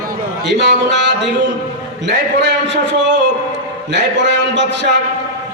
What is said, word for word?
ইমামুনা দিলুন ন্যায়পরায়ণ শাসক, ন্যায়পরায়ণ বাদশা,